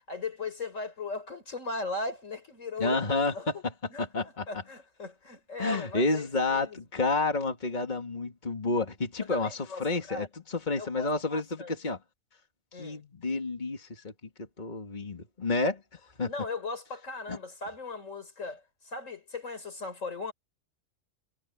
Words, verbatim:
Aí depois você vai pro Welcome to My Life, né? Que virou Aham. outra. É, o negócio é isso Exato, mesmo. cara, uma pegada muito boa. E Eu tipo, é uma também gosto, sofrência, é cara. tudo Eu sofrência, mas é uma gosto sofrência que tu fica assim, bastante. ó. Que Hum. delícia isso aqui que eu tô ouvindo, né? Não, eu gosto pra caramba. Sabe uma música. Sabe, você conhece o Sum forty one?